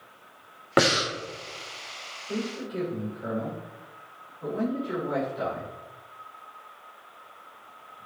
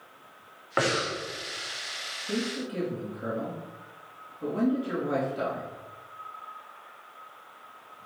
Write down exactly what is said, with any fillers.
Please forgive me, Colonel, but when did your wife die?